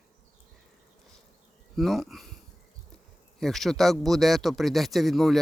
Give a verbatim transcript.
Ну, якщо так буде, то прийдеться відмовляти.